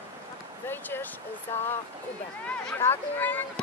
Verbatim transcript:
wejdziesz za Kubę, tak?